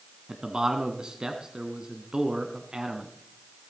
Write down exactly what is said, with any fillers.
At the bottom of the steps there was a door of adamant.